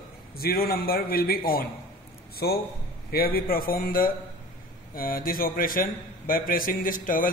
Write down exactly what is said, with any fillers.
zero number will be on. So here we perform the uh, this operation by pressing this towel